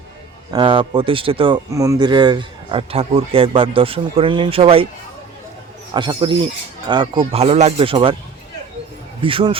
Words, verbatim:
প্রতিষ্ঠিত মন্দিরের ঠাকুরকে একবার দর্শন করে নিন সবাই। আশা করি খুব ভালো লাগবে সবার। ভীষণ